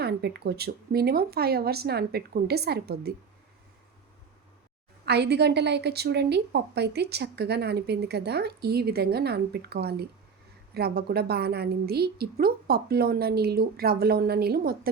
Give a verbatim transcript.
నానపెట్టుకోవచ్చు. Minimum five hours నానపెట్టుకుంటే సరిపోద్ది. ఐదు గంటలు అయ్యాక చూడండి పప్పు అయితే చక్కగా నానిపోయింది కదా, ఈ విధంగా నానపెట్టుకోవాలి. రవ్వ కూడా బాగా నానింది. ఇప్పుడు పప్పులో ఉన్న నీళ్ళు, రవ్వలో ఉన్న నీళ్ళు మొత్తం